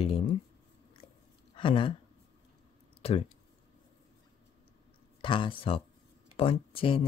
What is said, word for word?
림 하나, 둘, 다섯 번째는